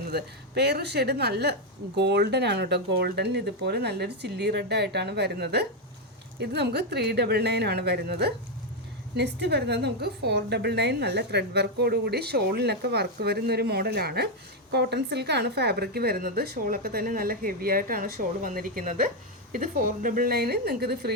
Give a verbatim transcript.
വേറൊരു ഷെയ്ഡ് നല്ല ഗോൾഡൻ ആണ് കേട്ടോ. ഗോൾഡൻ ഇതുപോലെ നല്ലൊരു ചില്ലി റെഡ് ആയിട്ടാണ് വരുന്നത്. ഇത് നമുക്ക് ത്രീ ഡബിൾ നയൻ ആണ് വരുന്നത്. നെക്സ്റ്റ് വരുന്നത് നമുക്ക് ഫോർ ഡബിൾ നയൻ നല്ല ത്രെഡ് വർക്കോടുകൂടി ഷോളിനൊക്കെ വർക്ക് വരുന്നൊരു മോഡലാണ്. കോട്ടൺ സിൽക്കാണ് ഫാബ്രിക് വരുന്നത്. ഷോളൊക്കെ തന്നെ നല്ല ഹെവി ആയിട്ടാണ് ഷോൾ വന്നിരിക്കുന്നത്. ഇത് ഫോർ ഡബിൾ നയന് നിങ്ങൾക്ക് ഇത് ഫ്രീ